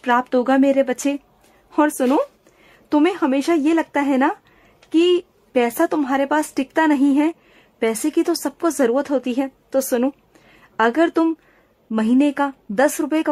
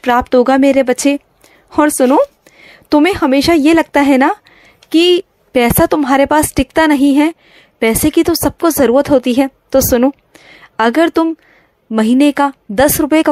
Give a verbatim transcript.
प्राप्त होगा मेरे बच्चे। और सुनो, तुम्हें हमेशा ये लगता है ना कि पैसा तुम्हारे पास टिकता नहीं है, पैसे की तो सबको ज़रूरत होती है। तो सुनो, अगर तुम महीने का दस रुपये